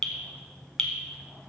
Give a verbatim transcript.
(no speech)